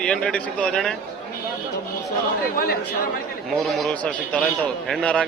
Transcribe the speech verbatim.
ಏನ್ ರೇಟಿಗೆ ಸಿಗ್ತಾವ ಅಜಣೆ? ಮೂರು ಮೂರು ಸಾವಿರ ಸಿಗ್ತಾರ. ಎಂತ ಹೆಣ್ಣಾರ